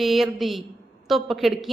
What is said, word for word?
ਸਵੇਰ ਦੀ ਧੁੱਪ ਖਿੜਕੀ